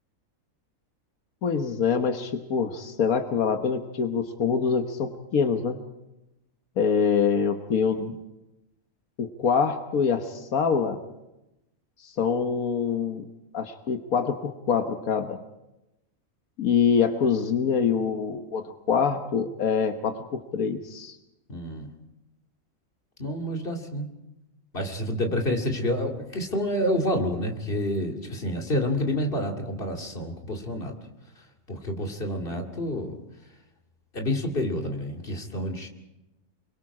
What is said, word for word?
Pois é, mas tipo, será que vale a pena que tipo, os cômodos aqui são pequenos, né? É, eu tenho o quarto e a sala são acho que quatro por quatro cada. E a cozinha e o outro quarto é quatro por três. Hum. Não, mas dá sim. Mas se você der preferência, se tiver. A questão é o valor, né? Porque, tipo assim, a cerâmica é bem mais barata em comparação com o porcelanato. Porque o porcelanato é bem superior também, né, em questão de